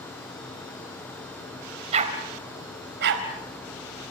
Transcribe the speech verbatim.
(no speech)